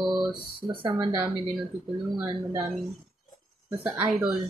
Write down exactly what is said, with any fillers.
Basta madami din natutulungan, madaming, basta idol